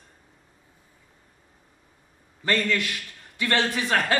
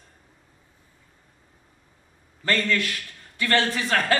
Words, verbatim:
Meinst, die Welt ist ein